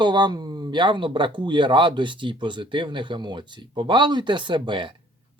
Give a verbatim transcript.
Надто вам явно бракує радості і позитивних емоцій. Побалуйте себе.